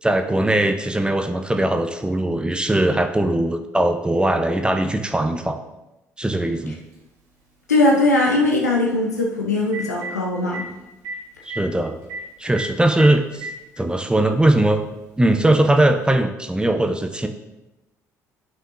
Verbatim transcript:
在国内其实没有什么特别好的出路，于是还不如到国外来意大利去闯一闯，是这个意思吗？对呀，对呀，因为意大利工资普遍会比较高嘛。是的，确实，但是怎么说呢？为什么？嗯，虽然说他在他有朋友或者是亲